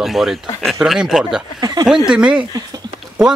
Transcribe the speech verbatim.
Don Boreto. Pero no importa. Cuénteme